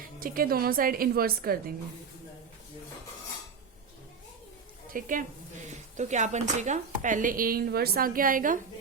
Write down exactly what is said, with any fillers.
ठीक है, दोनों साइड इन्वर्स कर देंगे। ठीक है, तो क्या बन जाएगा, पहले ए इन्वर्स आगे आएगा,